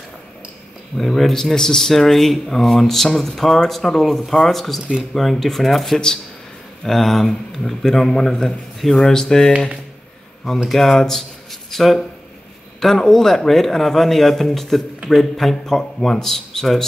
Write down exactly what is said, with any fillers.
where red is necessary on some of the pirates, not all of the pirates because they'll be wearing different outfits. Um, a little bit on one of the heroes there, on the guards. So done all that red, and I've only opened the red paint pot once. So